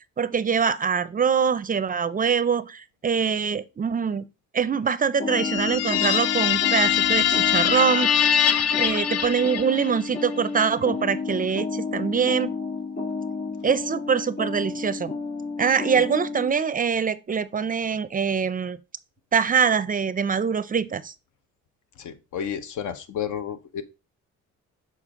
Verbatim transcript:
porque lleva arroz, lleva huevo, eh, mm, es bastante tradicional encontrarlo con un pedacito de chicharrón, eh, te ponen un, un limoncito cortado como para que le eches también. Es súper, súper delicioso. Ah, y algunos también eh, le, le ponen em, tajadas de, de maduro fritas. Sí, oye, suena súper. eh,